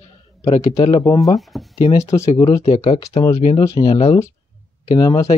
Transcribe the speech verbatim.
Para quitar la bomba tiene estos seguros de acá que estamos viendo señalados, que nada más hay